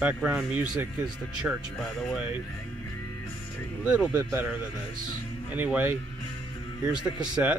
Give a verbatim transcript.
Background music is The Church, by the way. A little bit better than this. Anyway, here's the cassette.